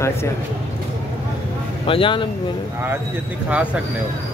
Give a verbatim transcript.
अच्छा, मजा ना आज जितनी खा सकते हो।